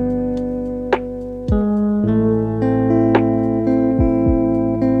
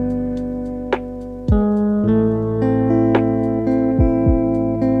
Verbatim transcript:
(no speech)